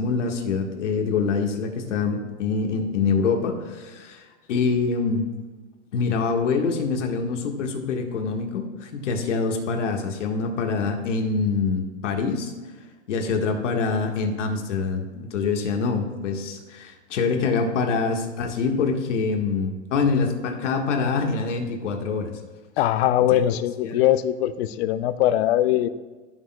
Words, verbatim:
la ciudad, eh, digo, la isla que está eh, en, en Europa. Y um, miraba vuelos y me salía uno súper, súper económico, que hacía dos paradas, hacía una parada en París y hacía otra parada en Ámsterdam. Entonces yo decía, no, pues chévere que hagan paradas así porque, mm, ah, bueno, y las, pa- cada parada era de veinticuatro horas. Ajá, bueno, Entonces sí, yo te decía, iba a decir porque si era una parada de,